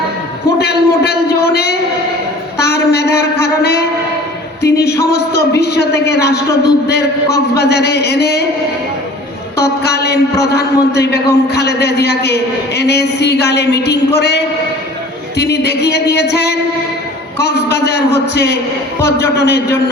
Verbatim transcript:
hotel motel জোনে তার মেধার কারণে তিনি সমস্ত বিশ্ব থেকে রাষ্ট্রদূতদের কক্সবাজারে এনে তৎকালীন প্রধানমন্ত্রী বেগম খালেদা জিয়াকে এনে সিগালে মিটিং করে তিনি দেখিয়ে দিয়েছেন কক্সবাজার হচ্ছে পর্যটনের জন্য